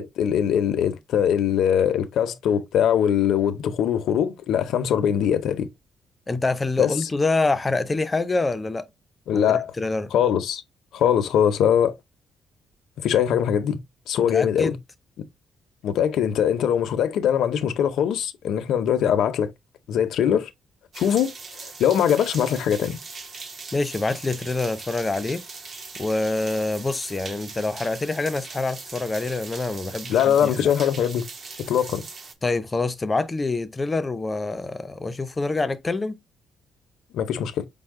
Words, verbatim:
ال ال ال الت- ال الكاست وبتاع وال- والدخول والخروج، لا خمسة وأربعين دقيقة تقريبا. انت في اللي قلته بس ده حرقت لي حاجة ولا لا؟ من غير لا التريلر. خالص خالص خالص، لا لا لا. مفيش أي حاجة من الحاجات دي، بس هو جامد قوي. متأكد؟ متأكد. انت انت لو مش متأكد انا ما عنديش مشكلة خالص ان احنا دلوقتي ابعت لك زي تريلر شوفه، لو ما عجبكش ابعت لك حاجة تانية. ماشي، ابعت لي تريلر اتفرج عليه. وبص يعني انت لو حرقت لي حاجة انا استحاله اعرف اتفرج عليه، لان انا ما بحبش لا لا حد لا، مفيش اي يحرق. حاجة من الحاجات دي اطلاقا. طيب خلاص، تبعت لي تريلر و... واشوفه ونرجع نتكلم. مفيش مشكلة.